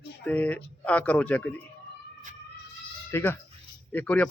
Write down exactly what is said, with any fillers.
ਤੇ ਆ ਕਰੋ ਚੈੱਕ ਜੀ। ਠੀਕ ਆ, ਇੱਕ ਵਾਰੀ